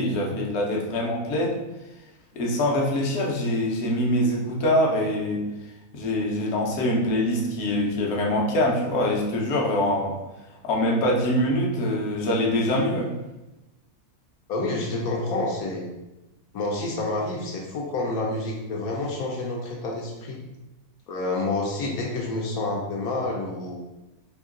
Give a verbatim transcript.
J'avais la tête vraiment pleine et sans réfléchir, j'ai j'ai mis mes écouteurs et j'ai j'ai lancé une playlist qui est, qui est vraiment calme, tu vois. Et je te jure, en, en même pas dix minutes, euh, j'allais déjà mieux. Bah oui, je te comprends, c'est... Moi aussi, ça m'arrive, c'est fou comme la musique peut vraiment changer notre état d'esprit. Euh, moi aussi, dès que je me sens un peu mal ou